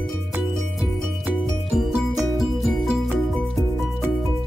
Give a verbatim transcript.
(no speech)